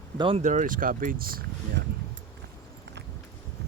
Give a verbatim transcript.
Down there is cabbage. Yan.